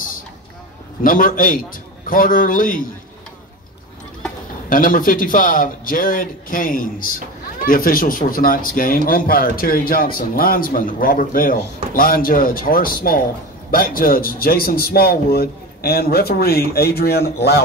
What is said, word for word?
Number eight, Carter Lee. And number fifty-five, Jared Caines. The officials for tonight's game: umpire Terry Johnson, linesman Robert Bell, line judge Horace Small, back judge Jason Smallwood, and referee Adrian Lau.